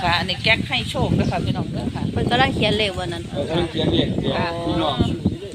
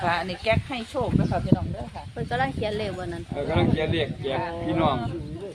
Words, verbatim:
ค่ะอันนี้แก๊กให้โชคด้วยค่ะพี่น้องเด้อค่ะเพิ่นกำลังเขียนเลขวันนั้นเพิ่นกำลังเขียนเลขพี่น้อง